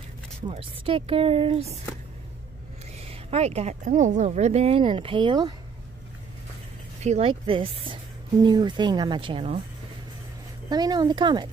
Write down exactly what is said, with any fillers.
Some more stickers. Alright, got a little, little ribbon and a pail. If you like this new thing on my channel, let me know in the comments.